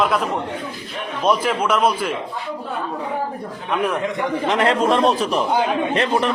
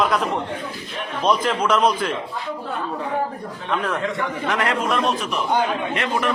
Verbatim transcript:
কাছে বলছে ভোটার বলছে না না হে ভোটার বলছো তো হে ভোটার